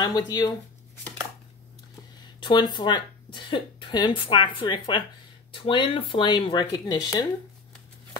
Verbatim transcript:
time with you. Twin flame, twin, twin flame recognition.